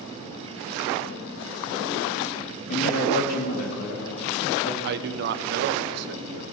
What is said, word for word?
I do not know.